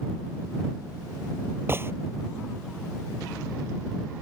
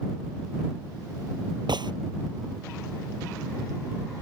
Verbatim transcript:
(no speech)